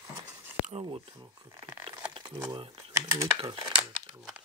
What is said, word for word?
А вот оно как тут открывается. Да, вытаскивается. Вот.